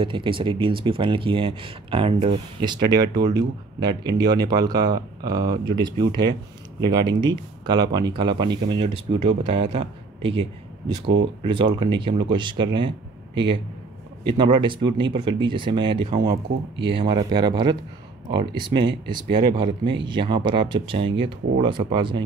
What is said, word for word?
थे, कई सारी डील्स भी फाइनल किए हैं। And yesterday I told you that India और नेपाल का uh, जो डिस्प्यूट है रिगार्डिंग दी काला पानी काला पानी का मैंने जो डिस्प्यूट है वो बताया था, ठीक है, जिसको रिजॉल्व करने की हम लोग कोशिश कर रहे हैं, ठीक है। इतना बड़ा डिस्प्यूट नहीं, पर फिर भी जैसे मैं दिखाऊँ आपको, ये है हमारा प्यारा भारत, और इसमें इस प्यारे भारत में यहाँ पर आप जब जाएंगे थोड़ा सा पास जाएंगे